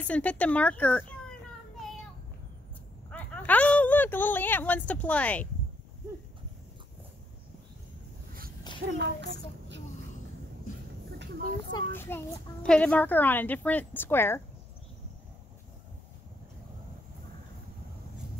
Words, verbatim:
And put the marker. Oh, look, a little ant wants to play. Put a marker, put a marker on a different square.